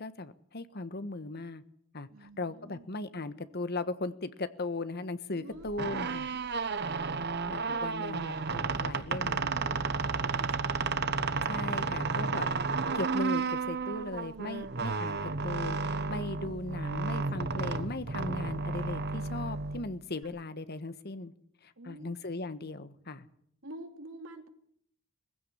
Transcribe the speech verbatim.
ก็จะแบบให้ความร่วมมือมากค่ะ เราก็แบบไม่อ่านการ์ตูน เราเป็นคนติดการ์ตูนนะคะ หนังสือการ์ตูนค่ะ อ่า แบบวันหนึ่งเนี่ยอ่านหลายเล่ม ใช่ค่ะ ก็แบบเก็บเลย เก็บใส่ตู้เลย ไม่ ไม่อ่านการ์ตูน ไม่ดูหนัง ไม่ฟังเพลง ไม่ทำงานอดิเรกที่ชอบ ที่มันเสียเวลาใด ๆ ทั้งสิ้น อือ่านหนังสือม อย่างเดียวค่ะ มุ่ง มุ่งมั่น